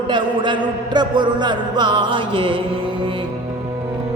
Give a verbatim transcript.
உடனுற்ற பொருள் அருள்வாயே.